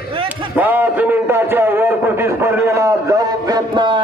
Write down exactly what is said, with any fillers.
पाच मिनिटाच्या वर प्रतिस्पर्धेला जाऊ देत नाही.